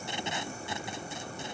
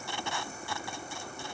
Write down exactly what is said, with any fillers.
(no speech)